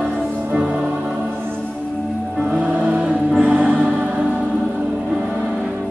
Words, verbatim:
(no speech)